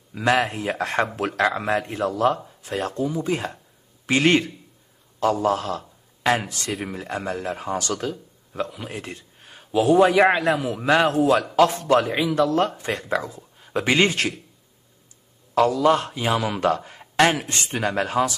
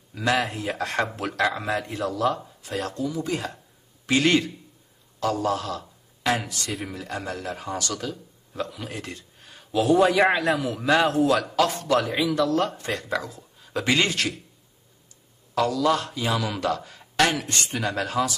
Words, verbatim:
مَا هِيَ أَحَبُّ الْاَعْمَالِ اِلَى اللّٰهِ فَيَقُومُ بِهَا. Bilir Allah'a en sevimli emeller hansıdır ve onu edir. وَهُوَ يَعْلَمُ مَا هُوَ الْأَفْضَلِ عِنْدَ اللّٰهِ فَيَتْبَعُهُ. Ve bilir ki Allah yanında en üstün emel hansıdır?